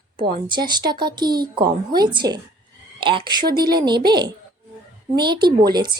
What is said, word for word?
পঞ্চাশ টাকা কি কম হয়েছে? একশো দিলে নেবে? মেয়েটি বলেছে।